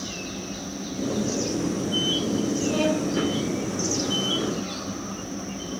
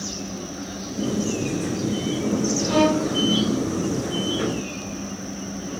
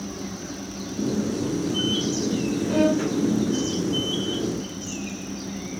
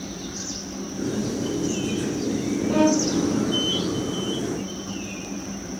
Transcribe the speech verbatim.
(no speech)